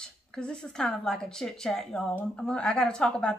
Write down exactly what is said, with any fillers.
because this is kind of like a chit chat, y'all. I got to talk about